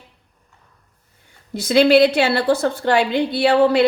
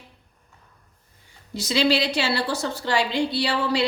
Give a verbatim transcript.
जिसने मेरे चैनल को सब्सक्राइब नहीं किया वो मेरे